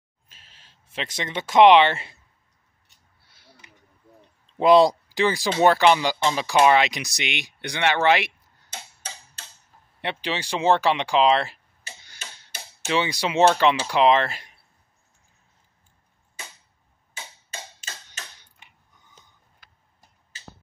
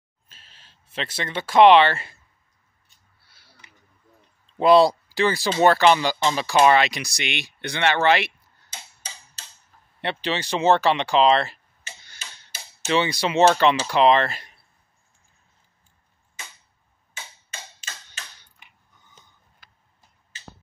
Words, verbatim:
Fixing the car. Well, doing some work on the on the car, I can see. Isn't that right? Yep, doing some work on the car. Doing some work on the car.